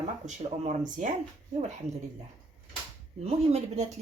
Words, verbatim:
ما كلشي الامور مزيان. ايوا الحمد لله. المهم البنات